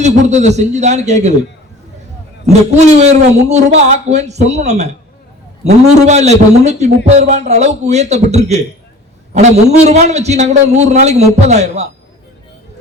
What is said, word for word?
கொடுத்ததை செஞ்சுதான்னு கேக்குது. இந்த கூலி உயர்வை முன்னூறு ரூபாய் ஆக்குவேன்னு சொன்னோம். நம்ம முன்னூறு ரூபாய் இல்ல, இப்ப முன்னூத்தி முப்பது ரூபாய்ன்ற அளவுக்கு உயர்த்தப்பட்டிருக்கு. ஆனா முன்னூறு ரூபான்னு வச்சீங்கன்னா கூட நூறு நாளைக்கு முப்பதாயிரம் ரூபாய்.